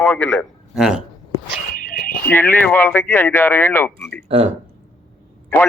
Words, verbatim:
వెళ్ళారు. వెళ్ళి వాళ్ళకి ఐదు ఆరు ఏళ్ళు అవుతుంది. వాళ్ళు